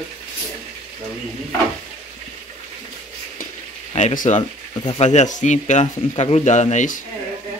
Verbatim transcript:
Aí, pessoal, ela vai fazer assim pra ela não ficar grudada, não é isso? É.